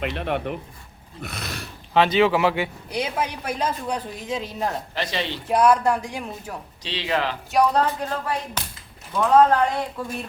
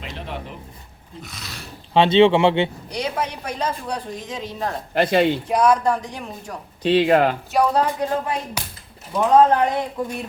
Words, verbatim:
ਪਹਿਲਾਂ ਦੱਸ ਦੋ ਹਾਂਜੀ ਹੁਕਮ ਅੱਗੇ ਇਹ ਭਾਜੀ ਪਹਿਲਾ ਸੂਆ ਸੂਈ ਜੇ ਰੀਨ ਨਾਲ ਅੱਛਾ ਜੀ ਚਾਰ ਦੰਦ ਜੇ ਮੂੰਹ ਚੋਂ ਠੀਕ ਆ ਚੌਦਾਂ ਕਿਲੋ ਭਾਈ ਬੋਲਾ ਲਾਲੇ ਕੋਈ ਵੀਰ